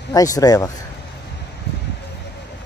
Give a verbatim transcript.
Ay şuraya bak.